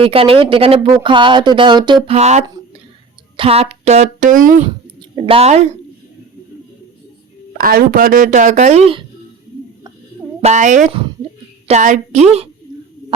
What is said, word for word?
এখানে এখানে পোখা, এটা হচ্ছে ভাত, শাক তরকারি, ডাল, আলু পটলের তরকারি, পায়েস, টার্কি